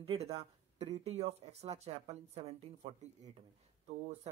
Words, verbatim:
did the Treaty of Aix-la-Chapelle in seventeen forty eight में। तो